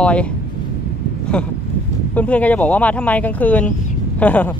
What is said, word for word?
เพื่อนๆก็จะบอกว่ามาทำไมกลางคืน